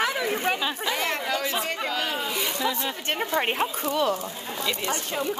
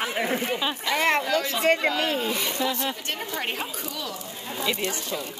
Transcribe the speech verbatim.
Yeah, it looks good to me. For dinner party, how cool. It is cool.